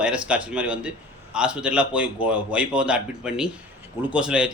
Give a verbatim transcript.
virus காய்ச்சல் மாதிரி வந்து ஆஸ்பத்திரியில் போய் ஒய்ஃபை வந்து அட்மிட் பண்ணி குளுக்கோஸில் ஏற்றி